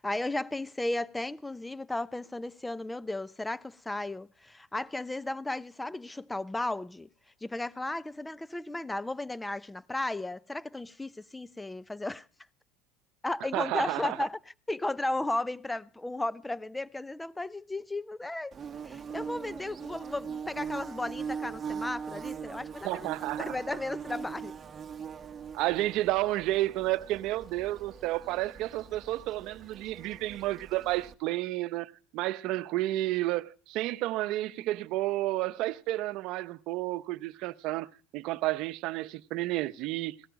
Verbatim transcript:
Aí eu já pensei até, inclusive, eu tava pensando esse ano, meu Deus, será que eu saio? Ai, porque às vezes dá vontade, de, sabe, de chutar o balde, de pegar e falar, ai, quer saber, não quer saber de mais nada, vou vender minha arte na praia? Será que é tão difícil assim você fazer encontrar encontrar um hobby para um hobby para vender? Porque às vezes dá vontade de, de, de fazer, "Ai, eu vou vender, vou, vou pegar aquelas bolinhas e tacar no semáforo ali, eu acho que vai dar menos, vai dar menos trabalho." A gente dá um jeito, né? Porque, meu Deus do céu, parece que essas pessoas pelo menos ali vivem uma vida mais plena, mais tranquila, sentam ali e fica de boa, só esperando mais um pouco, descansando, enquanto a gente está nesse frenesi